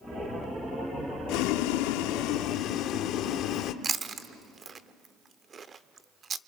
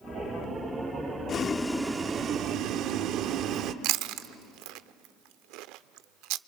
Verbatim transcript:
(no speech)